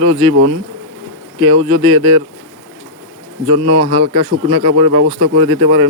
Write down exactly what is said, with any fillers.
জীবন, কেউ যদি এদের জন্য হালকা শুকনো কাপড়ের ব্যবস্থা করে দিতে পারেন